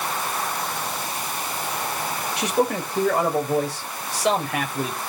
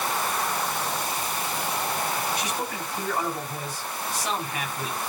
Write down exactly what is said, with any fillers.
She spoke in a clear, audible voice, some half-weak.